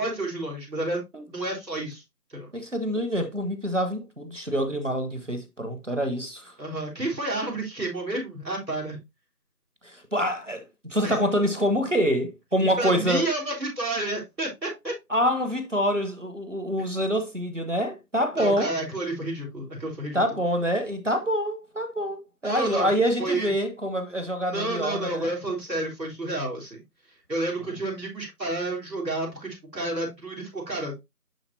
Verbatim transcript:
Pode ser os vilões, mas a verdade não é só isso. Entendeu? Tem que ser diminuir dinheiro. Por mim, pisava em tudo. Destruiu a Grimar logo de vez e pronto, era isso. Uhum. Quem foi a árvore que queimou mesmo? Ah, tá, né? Pô, você tá contando isso como o quê? Como uma pra coisa... Mim é uma vitória. Ah, uma vitória, o, o, o genocídio, né? Tá bom. Não, cara, aquilo ali foi ridículo. Aquilo foi ridículo. Tá bom, né? E tá bom, tá bom. Aí, não, aí a gente foi... vê como é jogada de obra. Não, não, não. Agora falando sério, foi surreal, assim. Eu lembro que eu tive amigos que pararam de jogar porque, tipo, o cara era druida e ficou, cara,